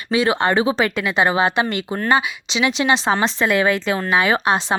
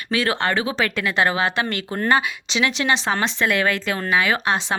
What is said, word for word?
మీరు అడుగు పెట్టిన తర్వాత మీకున్న చిన్న చిన్న సమస్యలు ఏవైతే ఉన్నాయో ఆ